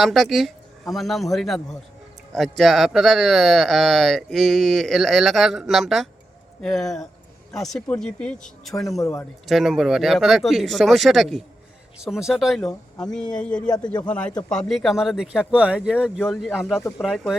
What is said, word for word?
নামটা কি? আমার নাম হরিনাথ ভর। আচ্ছা, আপনার এই এলাকার নামটা? কাশীপুর জিপি ছয় নম্বর ওয়ার্ডে। ছয় নম্বর ওয়ার্ডে আপনার কি সমস্যাটা কি? সমস্যাটা হইলো আমি এই এরিয়াতে যখন আই তো পাবলিক আমার দেখিয়া কয় যে জল আমরা তো প্রায় কয়েক